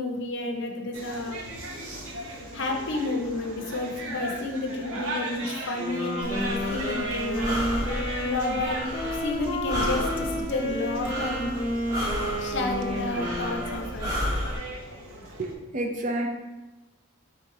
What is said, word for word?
movie, and that is a happy movie. So if by seeing it, it will be very much funny, and by seeing and love by seeing that we can just sit and laugh and share the thoughts of us. Exact.